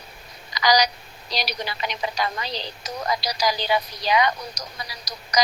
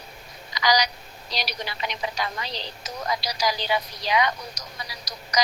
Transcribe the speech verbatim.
Alat yang digunakan yang pertama yaitu ada tali rafia untuk menentukan